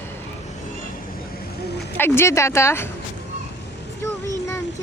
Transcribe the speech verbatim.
A gdzie tata?